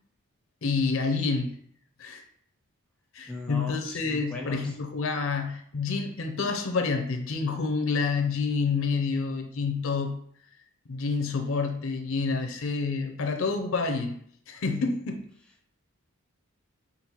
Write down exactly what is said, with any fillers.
y a Jin. No, son Entonces, por ejemplo, buenos. jugaba Jin en todas sus variantes: Jin jungla, Jin medio, Jin top, Jin soporte, Jin A D C. Para todo ocupaba Jin.